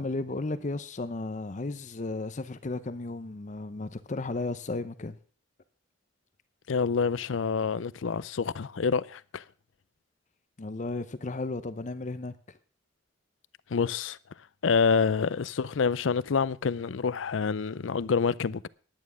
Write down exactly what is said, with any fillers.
عامل ايه؟ بقول لك ايه يس، انا عايز اسافر كده كام يوم. ما تقترح عليا يس اي مكان؟ يلا يا باشا، نطلع السخنة، ايه رأيك؟ والله فكرة حلوة. طب هنعمل ايه هناك؟ بص. آه السخنة يا باشا، هنطلع ممكن نروح آه، نأجر مركب وكده.